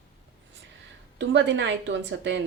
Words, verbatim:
ತುಂಬ ದಿನ ಆಯಿತು ಅನಿಸುತ್ತೆ